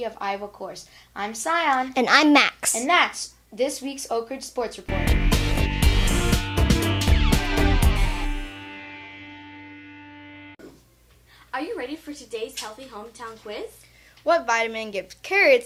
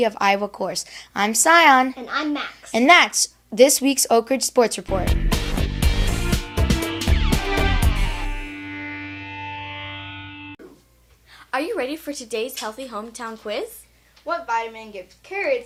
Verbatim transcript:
of Iowa course. I'm Sion. And I'm Max. And that's this week's Oak Ridge Sports Report. Are you ready for today's Healthy Hometown quiz? What vitamin gives carrots